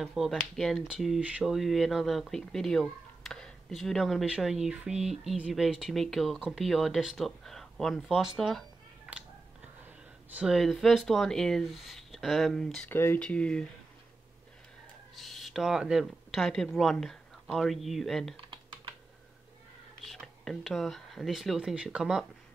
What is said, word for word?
and fall back again to show you another quick video. This video I'm going to be showing you three easy ways to make your computer or desktop run faster. So the first one is um, just go to start and then type in run, R U N, just enter, and this little thing should come up.